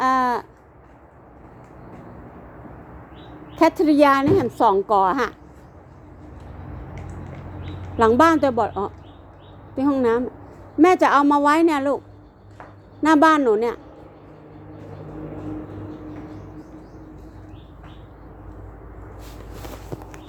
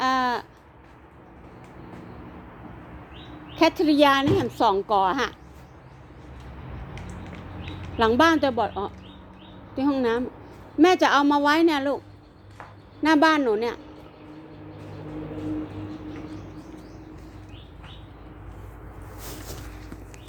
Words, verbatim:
แคทริยานี่เห็นสองก่อฮะหลังบ้านตัวบอดอ๋อที่ห้องน้ำแม่จะเอามาไว้เนี่ยลูกหน้าบ้านหนูเนี่ย